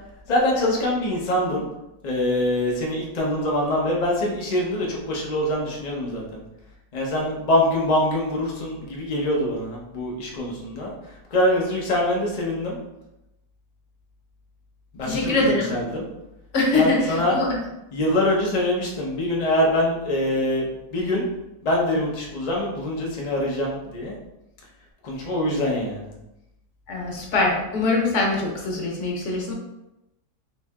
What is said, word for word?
Zaten çalışkan bir insandın. Ee, seni ilk tanıdığım zamandan beri. Ben senin iş yerinde de çok başarılı olacağını düşünüyorum zaten. Yani sen bam gün bam gün vurursun gibi geliyordu bana bu iş konusunda. Bu kadar hızlı yükselmene de sevindim. Ben teşekkür ederim. Yükseldim. Ben sana yıllar önce söylemiştim. Bir gün eğer ben e, bir gün ben de remote iş bulacağım ve bulunca seni arayacağım diye. Konuşma o yüzden yani. Ee, süper. Umarım sen de çok kısa süre içinde yükselirsin.